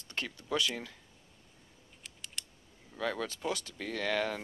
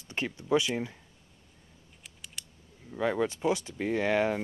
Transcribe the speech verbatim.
keep the bushing right where it's supposed to be, and